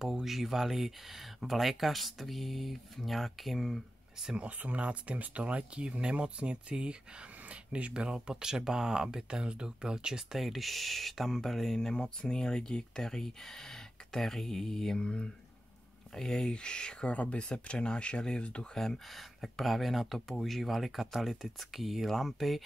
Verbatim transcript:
používali v lékařství v nějakém, myslím, osmnáctém století, v nemocnicích, když bylo potřeba, aby ten vzduch byl čistý, když tam byli nemocní lidi, který, který jejich choroby se přenášely vzduchem, tak právě na to používali katalytické lampy,